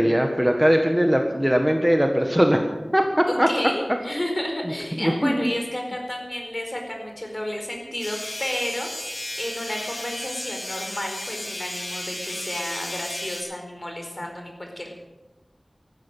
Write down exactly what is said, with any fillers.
Ya, pero acá depende de la, de la mente de la persona. Ok. Bueno, y es que acá también le sacan mucho el doble sentido, pero en una conversación normal, pues sin ánimo de que sea graciosa, ni molestando, ni cualquier